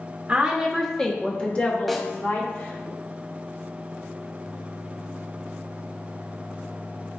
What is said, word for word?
I never think what the devil is like.